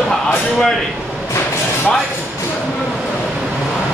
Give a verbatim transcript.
Are you ready? Fight!